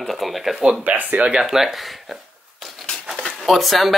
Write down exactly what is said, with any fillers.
mutatom neked, ott beszélgetnek, ott szemben